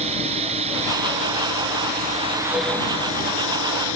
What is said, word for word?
(no speech)